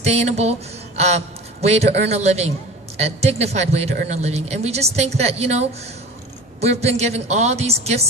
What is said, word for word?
sustainable uh, way to earn a living, a dignified way to earn a living. And we just think that, you know, we've been giving all these gifts